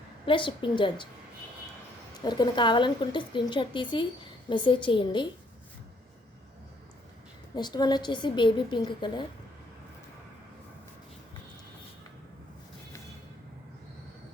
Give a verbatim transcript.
Plus shipping charge. ఎవరికైనా కావాలనుకుంటే screen shot తీసి మెసేజ్ చేయండి. నెక్స్ట్ వన్ వచ్చేసి బేబీ పింక్ కలర్.